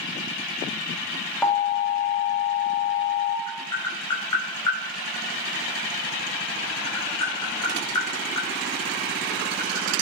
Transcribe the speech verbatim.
(no speech)